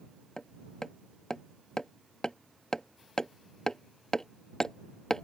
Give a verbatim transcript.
(no speech)